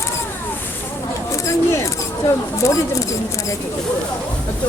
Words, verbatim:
사장님, 저 머리 좀 좀 잘해주세요.